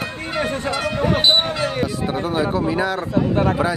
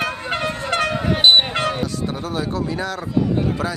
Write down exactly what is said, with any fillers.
Tratando de combinar.